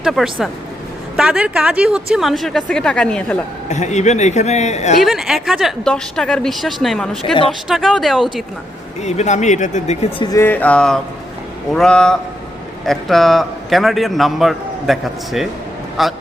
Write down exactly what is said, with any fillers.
একটা পার্সন তাদের কাজই হচ্ছে মানুষের কাছ থেকে টাকা নিয়ে ফেলা। ইভেন এখানে ইভেন এক হাজার দশ টাকার বিশ্বাস নাই মানুষকে, দশ টাকাও দেওয়া উচিত না। ইভেন আমি এটাতে দেখেছি যে ওরা একটা কানাডিয়ান নাম্বার দেখাচ্ছে,